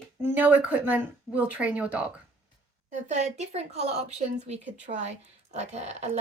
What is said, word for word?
no equipment will train your dog. So for different collar options, we could try like a, a